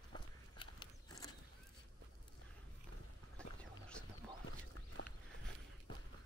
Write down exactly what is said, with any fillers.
Где он уже наполнен?